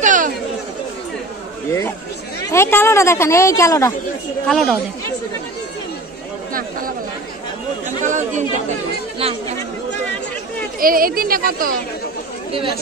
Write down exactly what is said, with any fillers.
এই কালোটা দেখেন, এই কালোটা কালোটাও দেখ না, কালো কালো দিন না এই দিনটা কত